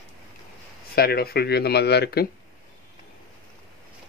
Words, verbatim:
சாரியோட full view இந்த மாதிரி தான் இருக்குது.